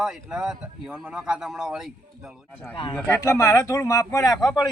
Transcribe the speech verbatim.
એટલે ઈવન મને કાતા હમણાં વળી એટલે મારે થોડું માપમાં રાખવા પડે